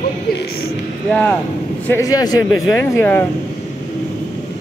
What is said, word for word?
Ja, ze zijn best weinig, ja.